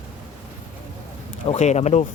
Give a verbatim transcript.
โอเคเรามาดู